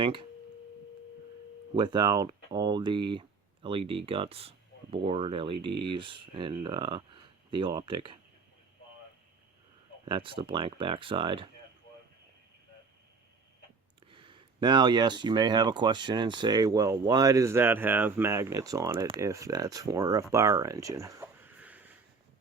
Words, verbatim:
tank without all the L E D guts, board, L E Ds, and uh, the optic. That's the blank backside. Now, yes, you may have a question and say, well, why does that have magnets on it if that's for a fire engine?